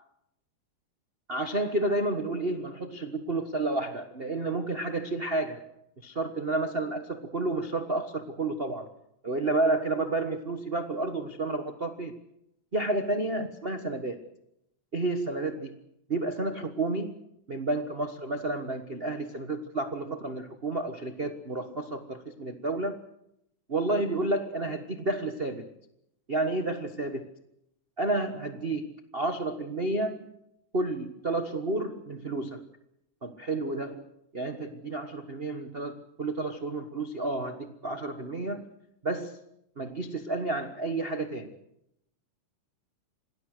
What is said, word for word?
عشان كده دايما بنقول ايه، ما نحطش البيض كله في سله واحده، لان ممكن حاجه تشيل حاجه. مش شرط ان انا مثلا اكسب في كله، ومش شرط اخسر في كله طبعا، والا بقى أنا كده بقى برمي فلوسي بقى في الارض ومش فاهم انا بحطها فين. في حاجه تانية اسمها سندات. ايه هي السندات دي؟ بيبقى سند حكومي من بنك مصر مثلا، بنك الاهلي. السندات بتطلع كل فتره من الحكومه او شركات مرخصه بترخيص من الدوله. والله بيقول لك انا هديك دخل ثابت. يعني ايه دخل ثابت؟ انا هديك عشرة في المية كل ثلاث شهور من فلوسك. طب حلو ده. يعني انت هتديني عشرة في المية من تلت... كل ثلاث شهور من فلوسي، اه هديك عشرة في المية، بس ما تجيش تسالني عن اي حاجه تاني.